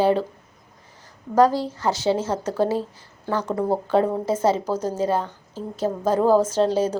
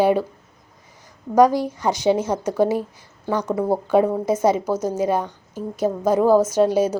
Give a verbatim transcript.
అడిగాడు. భవి హర్షని హత్తుకొని, నాకు నువ్వు ఒక్కడు ఉంటే సరిపోతుందిరా, ఇంకెవ్వరూ అవసరం లేదు.